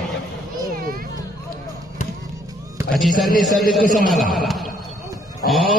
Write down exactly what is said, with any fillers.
Haji Sarni servis ke Somala. Oh.